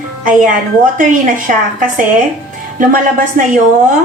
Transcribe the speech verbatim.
Ayan, watery na siya kasi lumalabas na yung